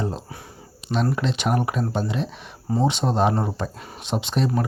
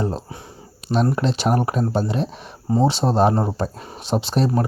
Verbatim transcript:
ನನ್ನ ಕಡೆ ಚಾನಲ್ ಕಡೆಯಿಂದ ಬಂದರೆ ಮೂರು ಸಾವಿರದ ಆರುನೂರು ರೂಪಾಯಿ ಸಬ್ಸ್ಕ್ರೈಬ್ ಮಾಡಿ